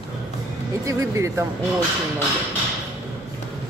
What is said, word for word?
Эти выбери, там очень много.